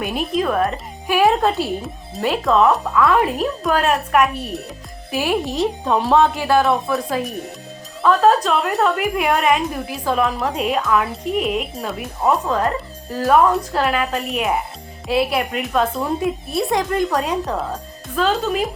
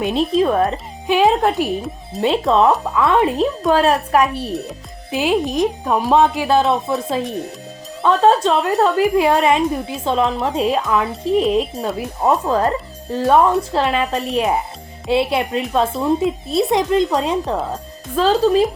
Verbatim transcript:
Manicure, hair cutting, makeup आणि बरंच काही, तेही धमाकेदार ऑफर सहित। आता Javed Habib hair and beauty salon मध्ये आणखी एक नवीन ऑफर लॉन्च करण्यात आली आहे। एक एप्रिल पासून ते तीस एप्रिल पर्यंत जर तुम्ही